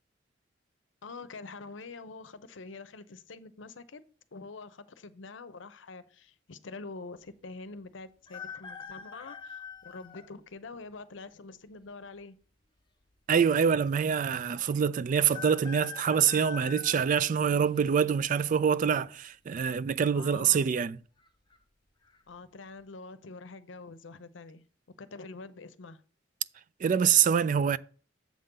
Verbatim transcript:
اه كانت حرامية، وهو خطف، هي دخلت السجن اتمسكت، وهو خطف ابنها وراح اشترى له ست هانم بتاعت سيدة المجتمع وربته كده، وهي بقى طلعت له من السجن تدور عليه. ايوه ايوه، لما هي فضلت اللي هي فضلت ان هي تتحبس هي وما قالتش عليه عشان هو يربي الواد ومش عارف ايه، وهو طلع آه، ابن كلب غير اصيل اه يعني. اه طلع عناد لواطي وراح يتجوز واحدة تانية وكتب الولد باسمها. ايه ده؟ بس ثواني، هو